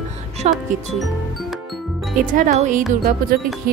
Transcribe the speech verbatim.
সব কিছুই। এছাড়াও এই দুর্গাপুজোকে ঘিরে